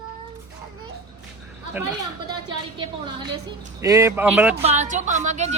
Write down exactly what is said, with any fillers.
ਆਪਾਂ ਇਹ ਅੰਬ ਦਾ ਅਚਾਰ ਕੇ ਪਾਉਣਾ ਹਲੇ ਅਸੀਂ ਇਹ ਅੰਬ ਦਾ ਬਾਅਦ ਚੋਂ ਪਾਵਾਂਗੇ।